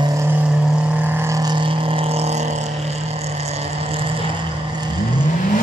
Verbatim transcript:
(no speech)